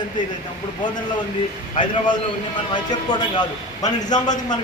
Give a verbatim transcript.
ఇప్పుడు బోధనలో ఉంది, హైదరాబాద్లో ఉంది, మనం అది చెప్పుకోవడం కాదు. మన నిజామాబాద్కి మన